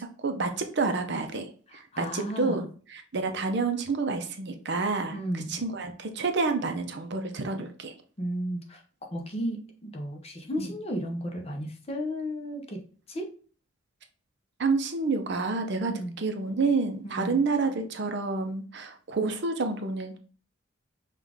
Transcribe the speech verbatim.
자꾸 맛집도 알아봐야 돼. 맛집도 아. 내가 다녀온 친구가 있으니까 음. 그 친구한테 최대한 많은 정보를 들어놓을게. 음, 거기 너 혹시 향신료 이런 거를 많이 쓰겠지? 향신료가 내가 듣기로는 다른 음. 나라들처럼 고수 정도는